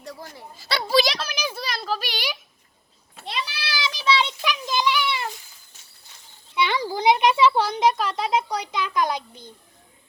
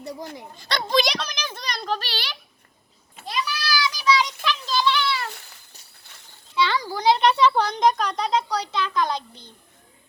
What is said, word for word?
দেবো নে তো বুঝে কমে না দুয়ান কবি এ মা আমি বাড়ি খান গেলাম এখন বোনের কাছে ফোন দে কথাটা কই টাকা লাগবে